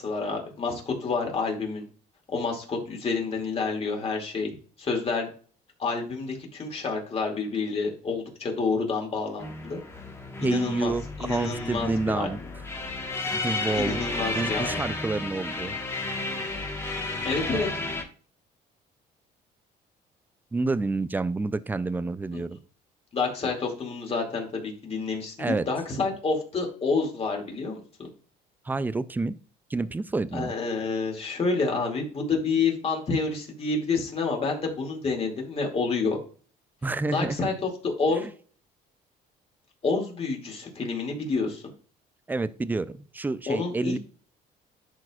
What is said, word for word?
var abi. Maskotu var albümün. O maskot üzerinden ilerliyor her şey. Sözler, albümdeki tüm şarkılar birbiriyle oldukça doğrudan bağlantılı. İnanılmaz, inanılmaz, inanılmaz, bu şarkıların olduğu. Evet evet. Bunu da dinleyeceğim. Bunu da kendime not ediyorum. Dark Side of the Moon'u zaten tabii ki dinlemişsin. Evet. Dark Side of the Oz var, biliyor musun? Hayır, o kimin? Yine Pink Floyd mu? Ee, şöyle abi, bu da bir fan teorisi diyebilirsin ama ben de bunu denedim ve oluyor. Dark Side of the Oz, Oz Büyücüsü filmini biliyorsun. Evet, biliyorum. Şu şey Onun elli